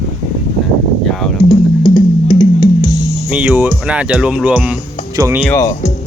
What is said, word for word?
ยาวแล้วมีอยู่น่าจะรวมๆช่วงนี้ก็